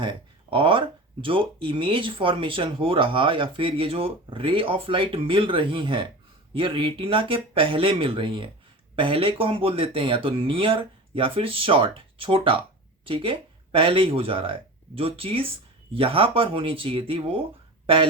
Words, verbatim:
है, और जो इमेज फॉर्मेशन हो रहा या फिर ये जो रे ऑफ लाइट मिल रही हैं ये रेटिना के पहले मिल रही हैं। पहले को हम बोल देते हैं या तो नियर या फिर शॉर्ट, छोटा, ठीक है, पहले ही हो जा रहा है। जो चीज यहां पर होनी चाहिए थी वो पहले